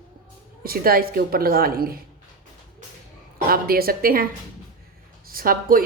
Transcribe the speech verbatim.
इसी तरह इसके ऊपर लगा लेंगे। आप दे सकते हैं सबको